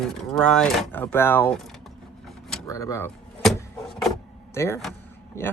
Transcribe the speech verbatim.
right about, right about there.